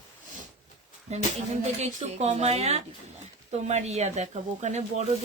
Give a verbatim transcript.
এখান থেকে একটু কমায়া তোমার ইয়া দেখাবো, ওখানে বড়